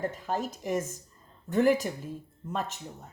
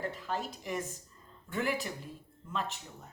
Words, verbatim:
that height is relatively much lower.